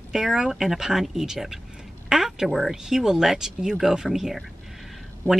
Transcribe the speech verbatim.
Pharaoh and upon Egypt. Afterward, he will let you go from here. When